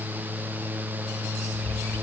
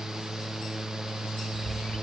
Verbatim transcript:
(no speech)